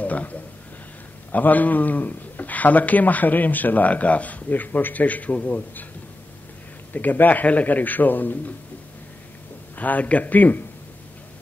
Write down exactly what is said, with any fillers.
אבל חלקים אחרים של האגף. יש פה שתי תשובות. לגבי החלק הראשון, האגפים